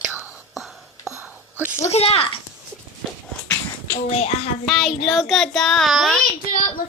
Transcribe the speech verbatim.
Look at that. Oh wait, I haven't. Hey, look at that. Wait, do not look.